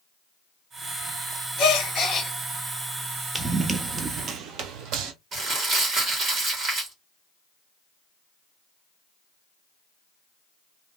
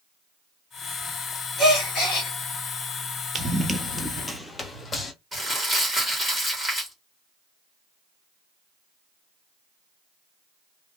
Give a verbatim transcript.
(no speech)